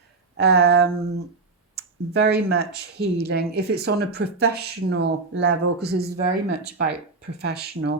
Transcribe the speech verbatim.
Um, very much healing. If it's on a professional level, because it's very much about professional